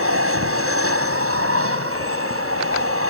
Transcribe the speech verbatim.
(no speech)